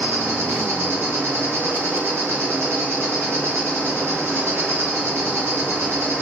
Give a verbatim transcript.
(no speech)